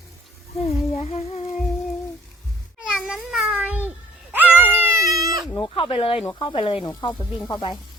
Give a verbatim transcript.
ยันนั้นหน่อยหนูเข้าไปเลยหนูเข้าไปเลยหนูเข้าไปวิ่งเข้าไป